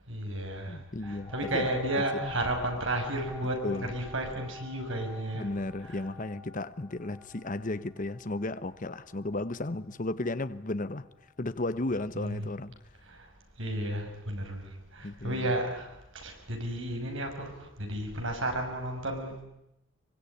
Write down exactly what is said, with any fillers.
Iya. Iya, Tapi tapi kayak dia lucu. harapan terakhir buat Betul. nge-revive M C U kayaknya ya. Bener, ya makanya kita nanti let's see aja gitu ya. Semoga oke lah, semoga bagus lah. Semoga pilihannya bener lah. Udah tua juga kan soalnya itu orang. Iya, bener-bener. Tapi Gitu. ya, jadi ini nih aku jadi penasaran mau nonton